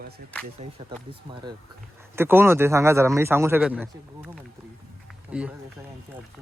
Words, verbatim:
देसाई शताब्दी स्मारक ते कोण होते सांगा जरा, मी सांगू शकत नाही. गृहमंत्री देसाई यांचे